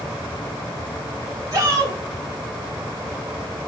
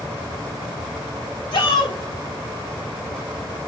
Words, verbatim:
Go!